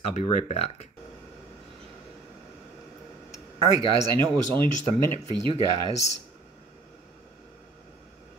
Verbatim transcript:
I'll be right back. Alright guys, I know it was only just a minute for you guys,